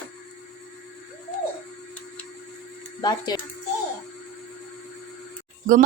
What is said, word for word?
Battery.